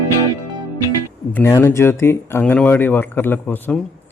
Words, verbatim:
జ్ఞానజ్యోతి అంగన్వాడీ వర్కర్ల కోసం